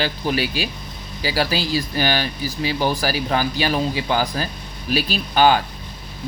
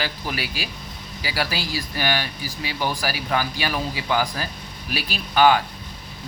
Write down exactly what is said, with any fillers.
को लेके क्या करते हैं, इस इसमें बहुत सारी भ्रांतियां लोगों के पास हैं। लेकिन आज